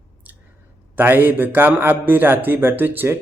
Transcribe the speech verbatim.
Taib, kam ab berarti berarti